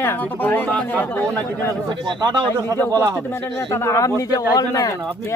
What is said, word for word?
কথাটা ওদের সাথে বলা হবে।